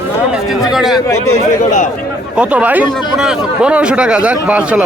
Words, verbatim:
কত ভাই? পনেরোশো টাকা। যাক, বাস